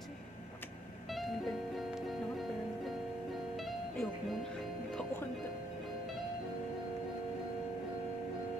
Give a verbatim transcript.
Hindi. Nakapente. Ayoko muna. Ayoko muna.